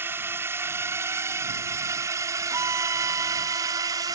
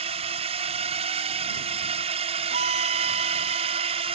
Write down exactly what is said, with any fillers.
(no speech)